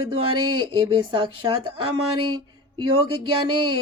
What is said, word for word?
द्वारे एबे साक्षात आमारे योग ज्ञाने